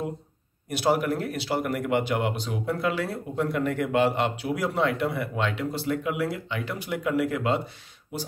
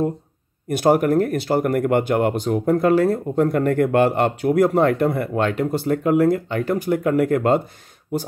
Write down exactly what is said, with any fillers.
Install कर लेंगे। Install करने के बाद जब आप उसे ओपन कर लेंगे, ओपन करने के बाद आप जो भी अपना आइटम है वो आइटम को सिलेक्ट कर लेंगे। आइटम सेलेक्ट करने के बाद उस